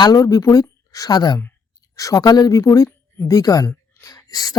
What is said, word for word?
আলোর বিপরীত সাদা, সকালের বিপরীত বিকাল,